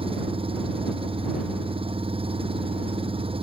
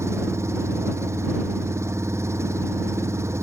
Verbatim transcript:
(no speech)